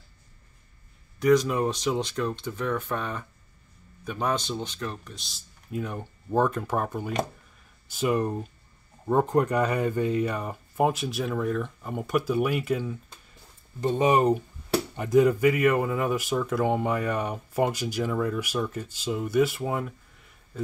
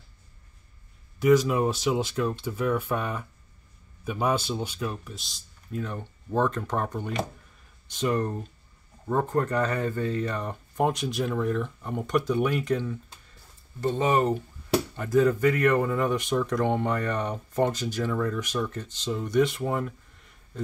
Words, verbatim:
there's no oscilloscope to verify that my oscilloscope is, you know, working properly. So real quick, I have a uh, function generator. I'm gonna put the link in below. I did a video and another circuit on my uh, function generator circuit. So this one